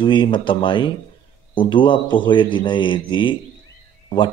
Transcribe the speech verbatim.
වීම තමයි උඳුව පොහොය දිනයේදී